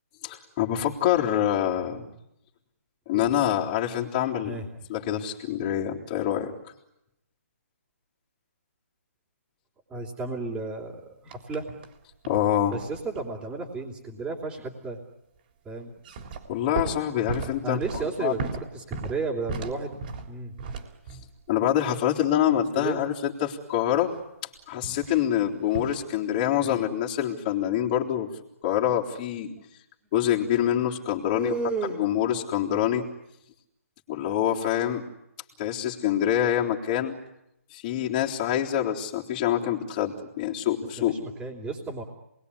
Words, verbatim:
أنا بفكر آه، إن أنا عارف أنت أعمل ايه. حفلة كده في اسكندرية، أنت إيه رأيك؟ عايز تعمل آه، حفلة؟ بس آه. يا اسطى، طب ما هتعملها فين؟ اسكندرية ما فيهاش حتة. فاهم. والله يا صاحبي عارف أنت انا نفسي اصلا يبقى في بعد- حفلات في اسكندرية بدل ما الواحد. مم. أنا بعد الحفلات اللي أنا بتقول عملتها ايه؟ عارف أنت في القاهرة، حسيت إن جمهور اسكندرية معظم الناس الفنانين برضو في القاهرة، في جزء كبير منه اسكندراني، وحتى الجمهور اسكندراني. واللي هو فاهم، تحس اسكندرية هي مكان فيه ناس عايزة بس مفيش أماكن بتخدم، يعني سوق بس مفيش سوق. مكان يا اسطى. ما